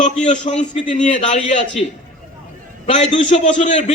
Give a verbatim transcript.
স্বকীয় সংস্কৃতি নিয়ে দাঁড়িয়ে আছি। প্রায় দুইশো বছরের